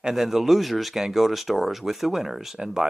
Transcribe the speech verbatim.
and then the losers can go to stores with the winners and buy